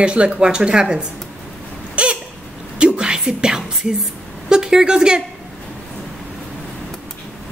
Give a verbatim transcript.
Here's, look, watch what happens. It, you guys, it bounces. Look, here it goes again.